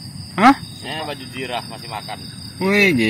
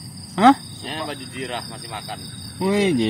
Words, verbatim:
Hah? Ya, baju jirah masih makan. Wih,